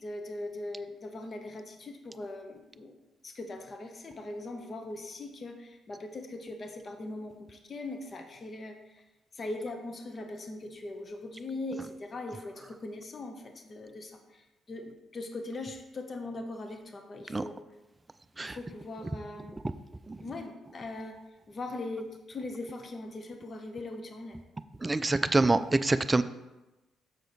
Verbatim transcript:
de, de, de, d'avoir la gratitude pour euh, ce que tu as traversé. Par exemple, voir aussi que bah, peut-être que tu es passé par des moments compliqués, mais que ça a créé, ça a aidé à construire la personne que tu es aujourd'hui, et cetera. Il faut être reconnaissant en fait de, de ça. De, de ce côté-là, je suis totalement d'accord avec toi, quoi. Il faut, il faut pouvoir euh, ouais, euh, voir les, tous les efforts qui ont été faits pour arriver là où tu en es. Exactement, exactement.